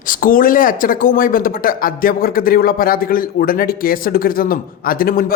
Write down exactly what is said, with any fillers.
സ്കൂളിലെ അച്ചടക്കവുമായി ബന്ധപ്പെട്ട് അധ്യാപകർക്കെതിരെയുള്ള പരാതികളിൽ ഉടനടി കേസെടുക്കരുതെന്നും അതിനു മുൻപ്